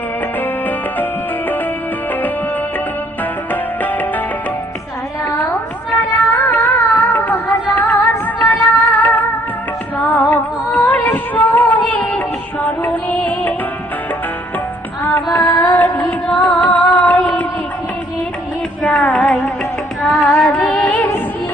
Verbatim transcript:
আমার হৃদয় রেখে যেতে চাই।